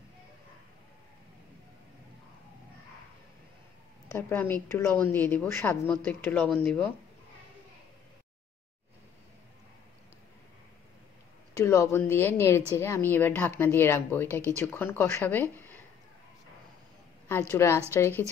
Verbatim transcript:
তারপর আমি একটু লবণ দিয়ে দিব, স্বাদ মতো একটু লবণ দিব। একটু লবণ দিয়ে নেড়ে চেড়ে আমি এবার ঢাকনা দিয়ে রাখবো। এটা কিছুক্ষণ কষাবে। আর চুলার আঁচটা রেখেছি